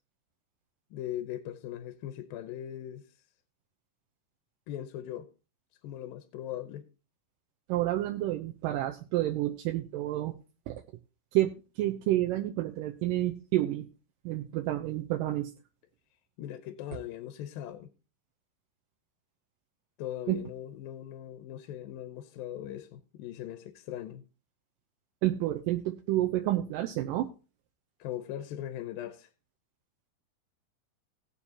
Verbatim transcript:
de, de personajes principales, pienso yo. Es como lo más probable. Ahora hablando del parásito de Butcher y todo, ¿qué, qué, qué daño colateral tiene Hughie, el, prota- el protagonista? Mira que todavía no se sabe. Todavía El, no, no, no, no se no han mostrado eso. Y se me hace extraño. el poder que él tu- tuvo fue camuflarse, ¿no? Camuflarse y regenerarse.